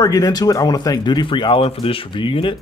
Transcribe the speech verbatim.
Before I get into it, I want to thank Duty Free Island for this review unit.